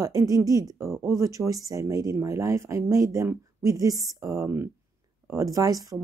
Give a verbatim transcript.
Uh, and indeed, uh, all the choices I made in my life, I made them with this um, advice from